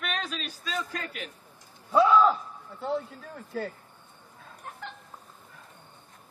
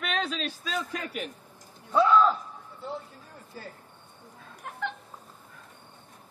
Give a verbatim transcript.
Spears and he's still kicking. Ah! That's all he can do is kick.